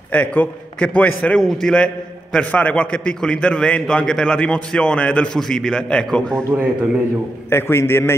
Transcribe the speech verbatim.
ecco, che può essere utile per fare qualche piccolo intervento anche per la rimozione del fusibile. Ecco. Un po' duretto è meglio. E quindi è meglio